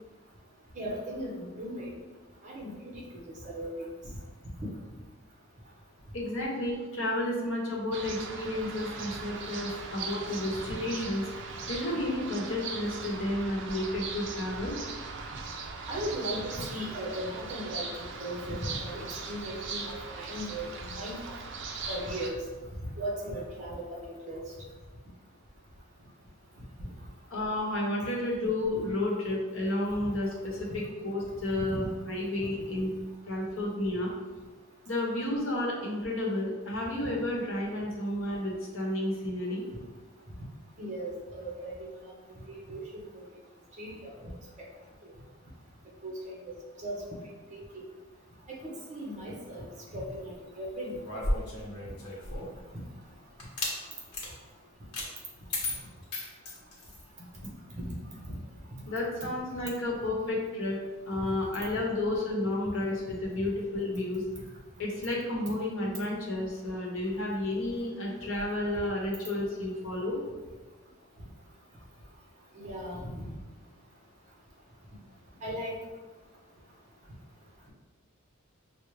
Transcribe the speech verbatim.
Everything is moving and we need to celebrate. Exactly. Travel is much about the experiences as it is about the destinations. Do you have any bucket list then are related to travel? I would love to see uh, the Northern Lights in person or experience the ocean night for years. What's your travel bucket list? Uh, I wanted to do road trip along the Pacific Coast uh, Highway in California. The views are incredible. Have you ever driven somewhere with stunning scenery? Yes, uh, driving along the ocean road in Australia was spectacular. The coastline was just breathtaking. I could see myself stopping at every moment. Rifle ready to take four. That sounds like a perfect trip. Uh, I love those long drives with the beautiful views. It's like a moving adventures. Uh, do you have any uh, travel uh, rituals you follow? Yeah, I like